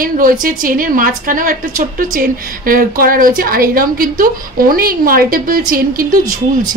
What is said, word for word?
Chain রয়েছে, চেনের মাঝখানেও একটা ছোট্ট চেন করা রয়েছে, আর এরকম কিন্তু অনেক মাল্টিপল চেন কিন্তু ঝুলছে।